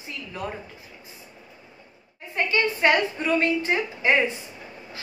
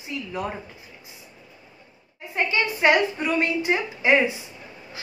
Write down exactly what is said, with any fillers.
See a lot of difference. My second self-grooming tip is